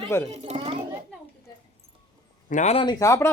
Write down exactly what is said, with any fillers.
நானா நீ சாப்பிட